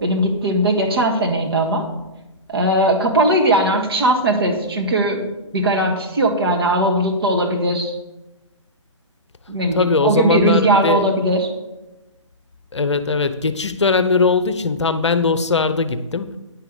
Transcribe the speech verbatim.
Benim gittiğimde geçen seneydi ama. Ee, kapalıydı yani artık şans meselesi. Çünkü bir garantisi yok yani. Hava bulutlu olabilir. Ne Tabii bileyim, o o gün bir zamanlar rüzgarlı de olabilir. evet evet geçiş dönemleri olduğu için tam ben de o sırada gittim.